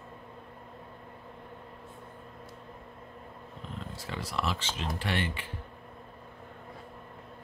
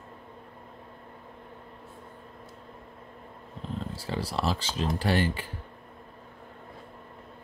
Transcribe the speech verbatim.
Uh, he's got his oxygen tank.